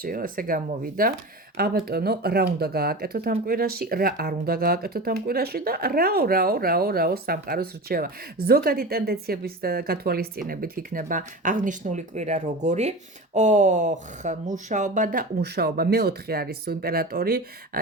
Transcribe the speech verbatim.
ჯერ ესე გამოვიდა. ალბათონო, რა უნდა გააკეთოთ ამ კვირაში, რა არ უნდა გააკეთოთ ამ კვირაში და რაო, რაო, რაო, რაო სამყაროს რჩევა. ზოგადი ტენდენციების გათვალისწინებით იქნება აღნიშნული კვირა როგორი? ოხ, მუშაობა და მუშაობა. მეოთხე არის იმპერატორი